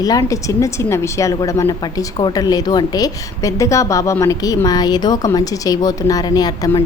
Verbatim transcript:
ఇలాంటి చిన్న చిన్న విషయాలు కూడా మనం పట్టించుకోవటం లేదు అంటే పెద్దగా బాబా మనకి మా ఏదో ఒక మంచి చేయబోతున్నారని అర్థం.